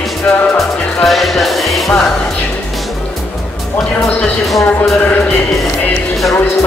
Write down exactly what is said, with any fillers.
Михаил Андреевич, он девяносто седьмого года рождения, имеет второй